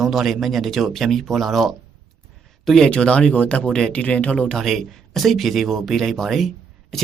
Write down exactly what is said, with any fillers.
သုံးသွားတဲ့မှတ်ညက်တချို့ပြန်ပြီးပေါ်လာတော့သူ့ရဲ့ဂျိုသားတွေကိုတတ်ဖို့တဲ့တီတွင်ထုတ်လုပ်ထားတဲ့အစိတ်ဖြည့်စည်းကိုပေးလိုက်ပါတယ်